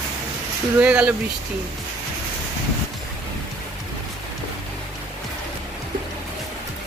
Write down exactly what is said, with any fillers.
শুরু হয়ে গেল বৃষ্টি।